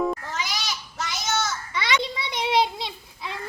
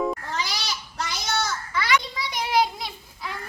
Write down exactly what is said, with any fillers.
ഓളെ വായോ ആരിമ ദേ വരുന്നു